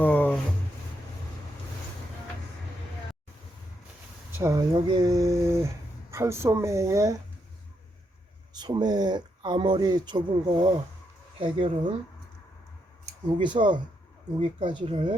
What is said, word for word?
자, 여기 팔소매에 소매 아머리 좁은 거 해결은 여기서 여기까지를